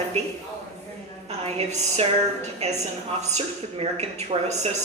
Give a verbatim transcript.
I have served as an officer for the American Toro Association.